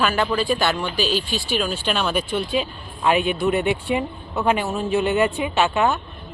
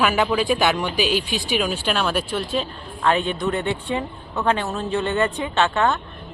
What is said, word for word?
ঠান্ডা পড়েছে, তার মধ্যে এই ফিস্টির অনুষ্ঠান আমাদের চলছে। আর এই যে দূরে দেখছেন ওখানে উনুন জ্বলে গেছে, কাকা